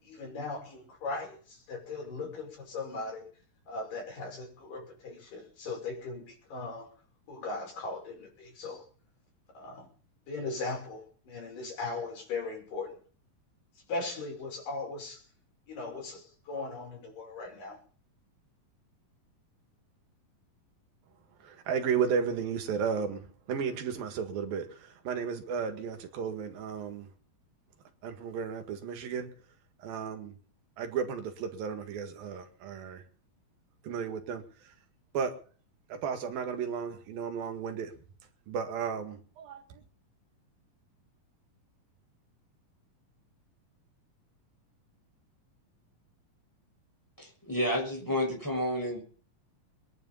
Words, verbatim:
even now in Christ, that they're looking for somebody uh, that has a good reputation so they can become who God's called them to be. So um, be an example, man, in this hour is very important, especially what's always, you know, what's going on in the world right now. I agree with everything you said. Um, let me introduce myself a little bit. My name is uh, Deontay Colvin. Um, I'm from Grand Rapids, Michigan. Um, I grew up under the Flippers. I don't know if you guys uh, are familiar with them. But, Apostle, I'm not going to be long. You know I'm long-winded. But, um, yeah, I just wanted to come on and